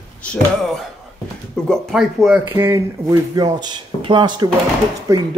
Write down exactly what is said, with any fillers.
So we've got pipe work in, we've got plaster work that's been